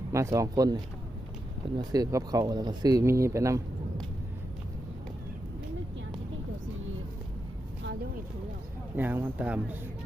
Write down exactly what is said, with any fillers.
มาสองคนเลยเป็นมาซื้อกับเขาแล้วก็ซื้อมีไปนำยางมาตาม